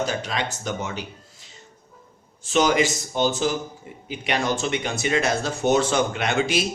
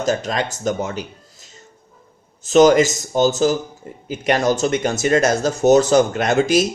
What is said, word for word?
attracts the body. So it's also, it can also be considered as the force of gravity